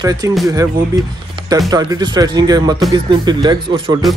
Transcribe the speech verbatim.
stretching जो है वो भी टारगेटेड स्ट्रेचिंग है, मतलब इस दिन पे लेग्स और शोल्डर्स